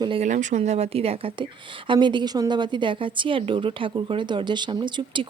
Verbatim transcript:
চলে গেলাম সন্ধ্যাবাতি দেখাতে। আমি এদিকে সন্ধ্যাবাতি দেখাচ্ছি আর ডোরো ঠাকুর ঘরের দরজার সামনে চুপটি